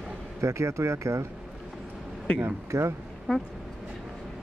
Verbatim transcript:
Felkiáltójel kell? Igen. Nem kell? Hát